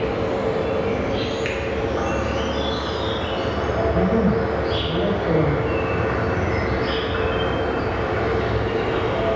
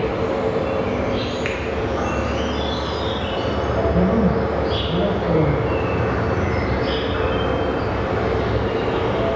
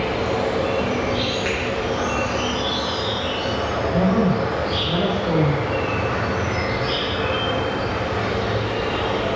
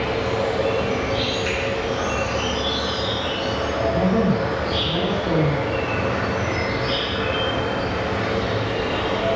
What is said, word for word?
Uhum. Gostei.